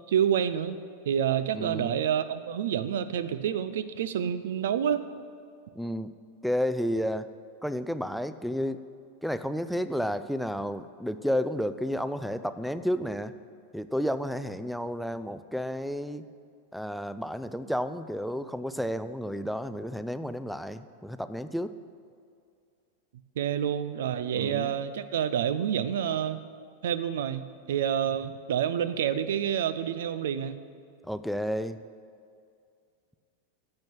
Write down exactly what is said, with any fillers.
chưa quen nữa thì uh, chắc ừ. đợi uh, ông hướng dẫn thêm trực tiếp cái cái sân đấu á. Ừ. Ok thì uh, có những cái bãi kiểu như cái này không nhất thiết là khi nào được chơi cũng được, kiểu như ông có thể tập ném trước nè, thì tối với ông có thể hẹn nhau ra một cái à, bãi nào trống trống, kiểu không có xe không có người gì đó, thì mình có thể ném qua ném lại, mình có thể tập ném trước. Ok luôn rồi, vậy ừ. uh, chắc uh, đợi ông hướng dẫn uh, thêm luôn rồi thì uh, đợi ông lên kèo đi cái, cái uh, tôi đi theo ông liền nè. Ok.